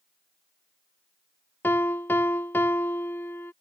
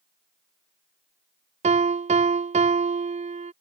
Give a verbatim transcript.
(no speech)